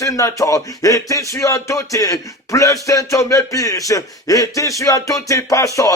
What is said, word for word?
signature. It is your duty. President of my peace. It is your duty, Pastor.